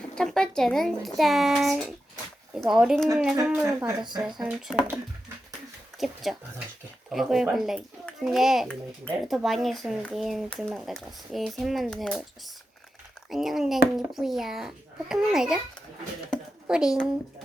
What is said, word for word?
첫 번째는 짠! 이거 어린이날 선물을 받았어요, 삼촌. 귀엽죠? 얼굴 블랙. 근데 더 많이 있었는데 얘는 둘만 가져왔어. 얘 셋만 데워줬어. 안녕, 난 이브야. 포켓몬 알죠? 뿌링.